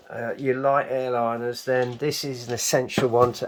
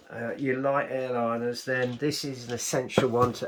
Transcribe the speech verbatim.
uh, your light airliners, then this is an essential one to